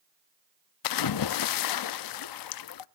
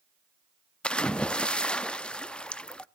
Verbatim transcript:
(no speech)